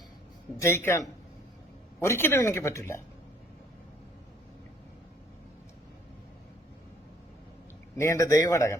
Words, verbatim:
ജയിക്കാൻ ഒരിക്കലും എനിക്ക് പറ്റില്ല. നീ എന്റെ ദൈവടകൻ.